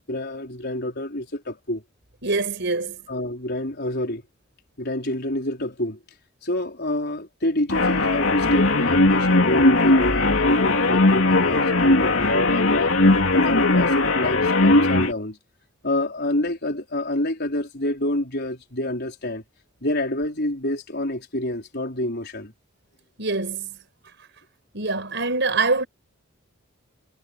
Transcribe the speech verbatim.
Gra- granddaughter is a tappu. Yes, yes. Uh, grand uh, sorry, grandchildren is a tappu. So uh, they teaches us how to stay calm patient during failure, how to trust the others, how to control anger, and how to accept life's ups and downs. Uh, unlike oth- uh, unlike others, they don't judge, they understand. Their advice is based on experience, not the emotion. Yes. Yeah, and I would